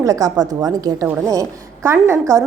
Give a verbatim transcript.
எங்களை காப்பாற்றுவான்னு கேட்ட உடனே கண்ணன் கருணை